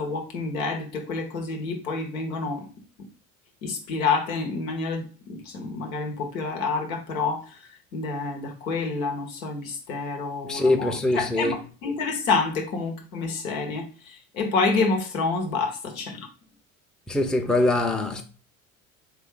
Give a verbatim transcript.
Walking Dead, tutte quelle cose lì poi vengono ispirate in maniera insomma, magari un po' più alla larga, però da, da quella, non so, il mistero, Sì, lavoro. penso di Cioè, è sì. è interessante comunque come serie. E poi Game of Thrones, basta, cioè. Sì, sì, quella